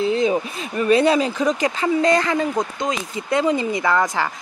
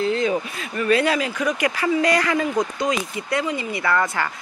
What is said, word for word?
왜냐하면 그렇게 판매하는 곳도 있기 때문입니다. 자,